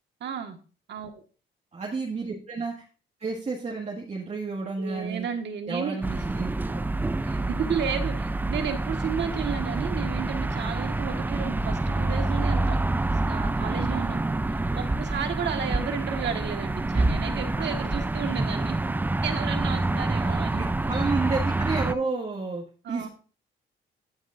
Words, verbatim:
ఆ! అవు అది మీరెప్పుడైనా ఫేస్ చేసారండి అది? ఇంటర్వ్యూ ఇవ్వడం గాని, లేదండి. నేను ఎవరైనా మెసేజ్ లేదు. నేనెప్పుడు సినిమాకెళ్ళినా గానీ, మేమేంటంటే చాలా వరకు ఒకటి రోజు ఫస్ట్ టూ డేస్‌లోనే ఎళ్తాం. స్ ఆహ్, కాలేజ్‌లో ఉన్నప్పుడు. ఒక్కసారి కూడా అలా ఎవరు ఇంటర్వ్యూ అడగలేదండి. ఛ! నేనైతే ఎప్పుడూ ఎదురు చూస్తూ ఉండేదాన్ని. ఎవరన్నా వస్తారేమో అని. మీకు ఉండాలని ఉండేది కానీ ఎవరు తీస్ ఆ!